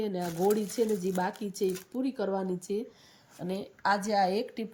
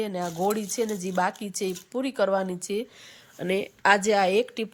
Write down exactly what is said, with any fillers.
અને આ ગોળી છે ને જે બાકી છે એ પૂરી કરવાની છે. અને આજે આ એક ટીપ